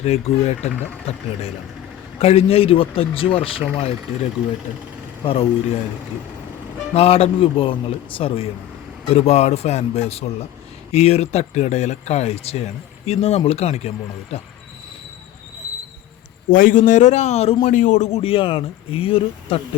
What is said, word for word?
രഘുവേട്ടൻ്റെ തട്ടുകടയിലാണ്. കഴിഞ്ഞ ഇരുപത്തഞ്ച് വർഷമായിട്ട് രഘുവേട്ടൻ പറവൂരുകാർക്ക് നാടൻ വിഭവങ്ങൾ സെർവ് ചെയ്യണം. ഒരുപാട് ഫാൻ ബേസുള്ള ഈ ഒരു തട്ടുകടയിലെ കാഴ്ചയാണ് ഇന്ന് നമ്മൾ കാണിക്കാൻ പോകുന്നത് കേട്ടോ. വൈകുന്നേരം ഒരു ആറു മണിയോടുകൂടിയാണ് ഈ ഒരു തട്ട്